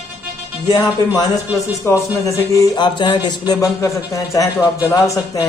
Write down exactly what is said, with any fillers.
ये यहाँ पे माइनस प्लस इसका ऑप्शन है, जैसे कि आप चाहे डिस्प्ले बंद कर सकते हैं, चाहे तो आप जला सकते हैं।